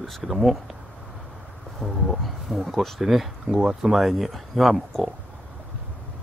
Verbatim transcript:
ですけども、もうこうしてね、ごがつまえにはもうこ